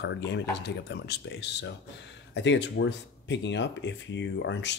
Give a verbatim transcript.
card game. It doesn't take up that much space. So I think it's worth picking up if you are interested